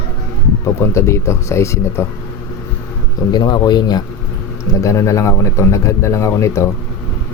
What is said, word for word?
papunta dito sa I C na to. So, ang ginawa ko yun nga, nagano na lang ako nito, nag-add na lang ako nito